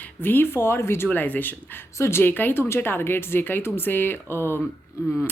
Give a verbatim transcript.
V for visualisation. So जे काही तुमचे टार्गेट्स, जे काही तुमचे